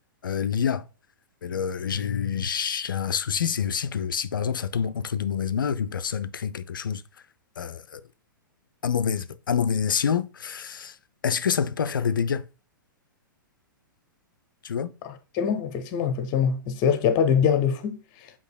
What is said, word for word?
euh, l'I A. Mais le- j'ai j'ai un souci, c'est aussi que si par exemple ça tombe entre de mauvaises mains, qu'une personne crée quelque chose euh, à mauvaise, à mauvais escient, est-ce que ça peut pas faire des dégâts, tu vois? Ah, effectivement, effectivement, effectivement. C'est-à-dire qu'il n'y a pas de garde-fou.